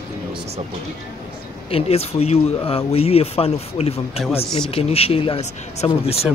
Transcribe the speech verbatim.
can also support it. And as for you, uh, were you a fan of Oliver Mtukudzi? And can you share us some from of the songs?